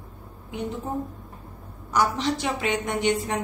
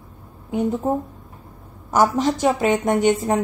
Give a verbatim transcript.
ఎందుకు? ఆత్మహత్య ప్రయత్నం చేసిన